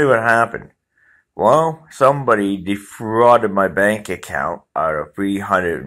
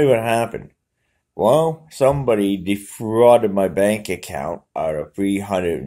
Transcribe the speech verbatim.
What happened? Well, somebody defrauded my bank account out of three hundred